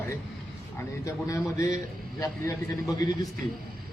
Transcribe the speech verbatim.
आहे आणि त्या गुन्ह्यामध्ये जी आपली या ठिकाणी बगिरी दिसते